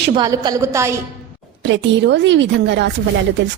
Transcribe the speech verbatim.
శుభాలు కలుగుతాయి. ప్రతిరోజు ఈ విధంగా రాశి ఫలాలు తెలుసు